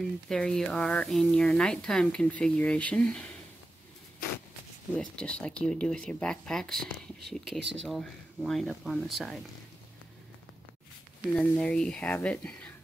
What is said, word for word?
And there you are in your nighttime configuration, with just like you would do with your backpacks, your suitcases all lined up on the side. And then there you have it,